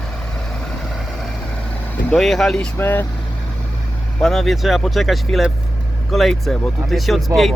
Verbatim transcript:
Dojechaliśmy. Panowie, trzeba poczekać chwilę w kolejce, bo tu tysiąc pięćset